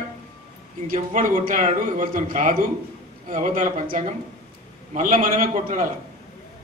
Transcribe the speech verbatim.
ఇంకెవ్వడు కొట్లాడాడు, ఎవరితో కాదు, అది అబద్ధాల పంచాంగం. మళ్ళీ మనమే కొట్లాడాలి.